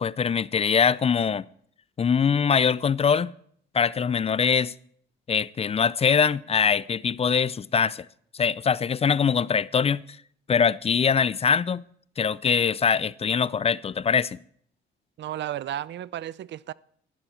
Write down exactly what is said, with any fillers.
pues permitiría como un mayor control para que los menores este, no accedan a este tipo de sustancias. O sea, o sea, sé que suena como contradictorio, pero aquí analizando, creo que, o sea, estoy en lo correcto, ¿te parece? No, la verdad a mí me parece que está